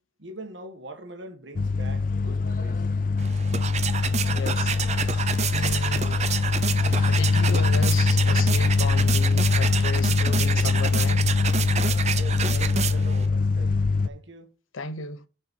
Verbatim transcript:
Even now, watermelon brings back those memories. Yes, Even as sleep calmly at face during summer night. Yes, thank you for such a wonderful time. Thank you. Thank you.